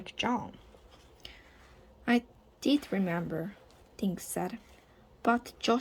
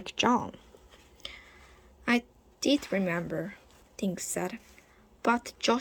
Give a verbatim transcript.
John. I did remember, Dink said, but Josh